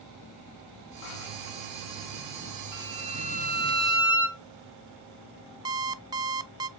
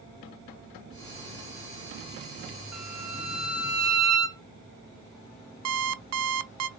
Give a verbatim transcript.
(no speech)